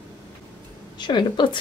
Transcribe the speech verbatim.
Şöyle batır.